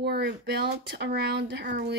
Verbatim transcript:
were built around her